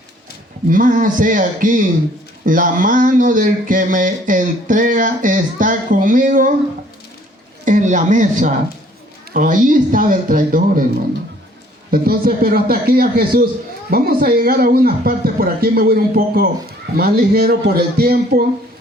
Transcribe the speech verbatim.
Mas he aquí, la mano del que me entrega está conmigo en la mesa. Ahí estaba el traidor, hermano. Entonces, pero hasta aquí a Jesús. Vamos a llegar a unas partes, por aquí me voy un poco más ligero por el tiempo.